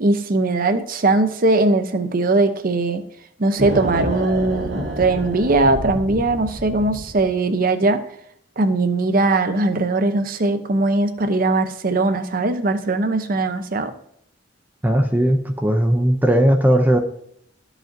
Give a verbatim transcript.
Y si me da el chance en el sentido de que, no sé, tomar un tren vía, tranvía, no sé cómo se diría ya, también ir a los alrededores, no sé cómo es para ir a Barcelona, ¿sabes? Barcelona me suena demasiado. Ah, sí, tú coges un tren hasta Barcelona.